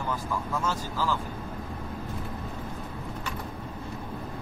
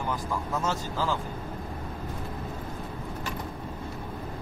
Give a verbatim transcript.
ました。しちじななふん。